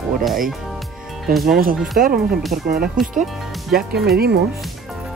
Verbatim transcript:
por ahí. Entonces vamos a ajustar, vamos a empezar con el ajuste. Ya que medimos